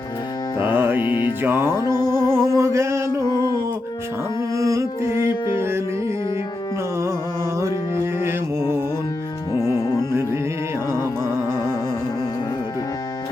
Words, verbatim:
তাই জনম গেল শান্তি পেলি না রে মন, মন রে আমার।